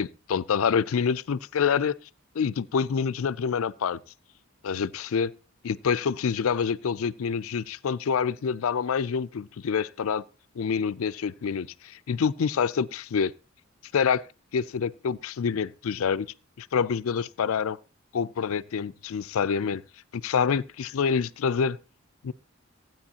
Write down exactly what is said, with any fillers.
estão-te a dar oito minutos porque se calhar. E tipo oito minutos na primeira parte. Estás a perceber? E depois, se for preciso, jogavas aqueles oito minutos de desconto e o árbitro ainda te dava mais um, porque tu tiveste parado um minuto nesses oito minutos. E tu começaste a perceber que será que esse era aquele procedimento dos árbitros, os próprios jogadores pararam com o perder tempo desnecessariamente, porque sabem que isso não ia lhes trazer